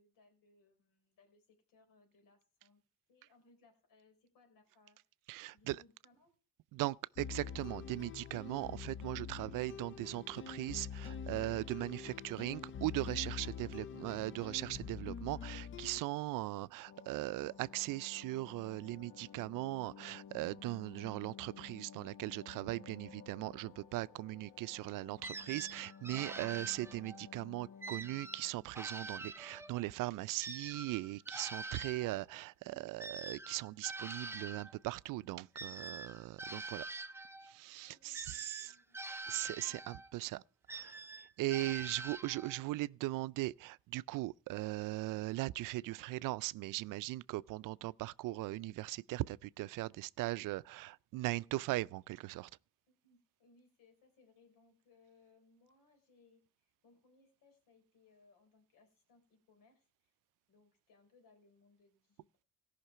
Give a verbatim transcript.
dans le, dans le secteur de la santé, en fait, la, euh, c'est quoi la part des De- médicaments? Donc, exactement, des médicaments. En fait, moi, je travaille dans des entreprises euh, de manufacturing ou de recherche et développement, euh, de recherche et développement qui sont euh, euh, axées sur euh, les médicaments. Euh, dans, genre l'entreprise dans laquelle je travaille, bien évidemment, je peux pas communiquer sur la- l'entreprise, mais euh, c'est des médicaments connus qui sont présents dans les dans les pharmacies et qui sont très euh, euh, qui sont disponibles un peu partout. Donc, euh, donc voilà. C'est c'est un peu ça. Et je, vou- je, je voulais te demander, du coup, euh, là tu fais du freelance, mais j'imagine que pendant ton parcours euh, universitaire, tu as pu te faire des stages euh, nine to five en quelque sorte. Mhm. Oui, c'est, ça c'est vrai. Donc, euh, moi, j'ai mon premier stage, ça a été euh, en tant qu'assistante e-commerce. Donc, c'était un peu dans le monde digital.